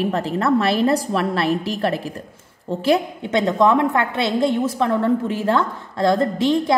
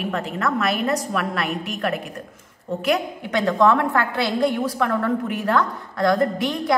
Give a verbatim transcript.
பார்த்தீங்கன்னா minus one ninety கிடைக்குது. Okay, இப்போ இந்த காமன் ஃபேக்டரை எங்கே யூஸ் பண்ணணும்னு புரியுதா? அதாவது டி